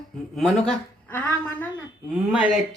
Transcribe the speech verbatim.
म्हणू का? हा म्हणा ना. मला